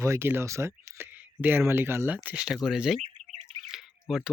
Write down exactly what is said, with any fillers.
ভয় কি লস হয় দেওয়ার মালিক আল্লাহ চেষ্টা করে যাই। বর্তমানে